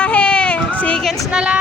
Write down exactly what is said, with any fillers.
Si Kens na lang.